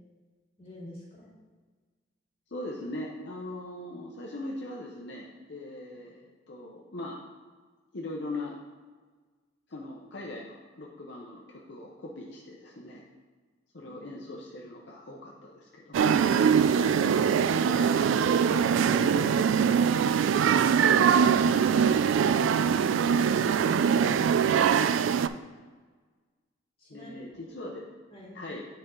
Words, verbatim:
るんですか？そうですね。あの、最初のうちはですね、えーっと、まあ、いろいろな、あの、海外のロックバンドの曲をコピーしてですね、それを演奏しているのが多かったですけども。ちなみに、で、実はで、はい。はい。